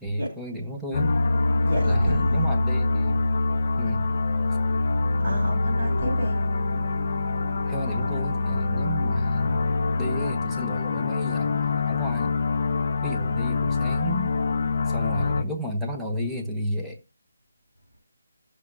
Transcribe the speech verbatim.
thì Vậy. tôi điểm của tôi á Vậy là hả? nếu mà anh đi thì ừ, Ờ, ông nói nói tiếp đi. theo quan điểm của tôi á, thì nếu mà đi á thì tôi sẽ lựa lựa mấy giờ mà không có ai, ví dụ đi buổi sáng xong rồi lúc mà người ta bắt đầu đi thì tôi đi về.